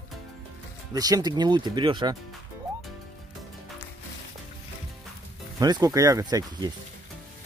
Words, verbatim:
Зачем ты гнилую-то берешь, а? Смотри, сколько ягод всяких есть.